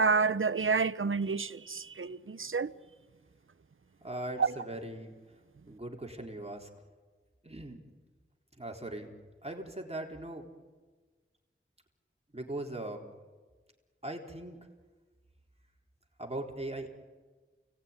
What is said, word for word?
are the A I recommendations? Can you please tell? Uh, it's a very good question you ask. uh, sorry, I would say that you know because uh, I think about A I